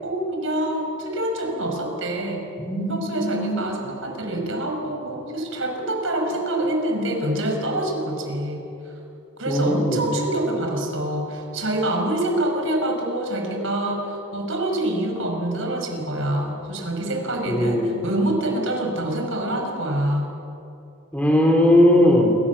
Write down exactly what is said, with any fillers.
어 그냥 특이한 점은 없었대. 평소에 자기가 음. 생각한 대로 얘기하고 그래서 잘 끝났다라고 생각을 했는데 면접에서 떨어진 거지. 그래서 엄청 오. 충격을 받았어. 자기가 아무리 생각을 해 봐도 자기가 어 떨어질 이유가 없는데 떨어진 거야. 그래서 자기 생각에는 오. 외모 때문에 떨어졌다고 생각을 하는 거야. 음.